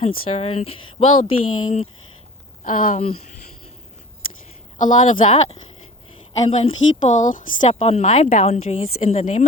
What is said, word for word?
concern, well-being, um, a lot of that. And when people step on my boundaries in the name